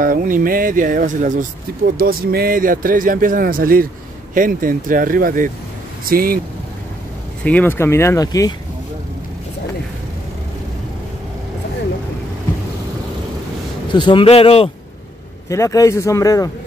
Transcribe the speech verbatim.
A una y media, ya va a ser las dos, tipo dos y media, tres, ya empiezan a salir gente entre arriba de cinco. Seguimos caminando aquí. Sale. Sale, loco. Su sombrero. Se le ha caído su sombrero.